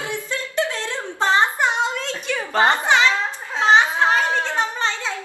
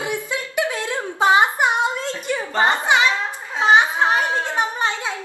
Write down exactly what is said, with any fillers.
Result വരും, പാസ്സാവേക്കും.